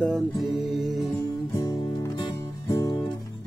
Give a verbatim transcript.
daunting.